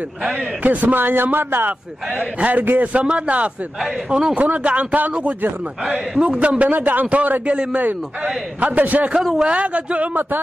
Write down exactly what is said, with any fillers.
kismaayo ma dhaafin hargeysa ma dhaafin ununkuna gacantaan ugu jirnay mug dambena gacantoora geli mayno hadda sheekadu waaga jucumata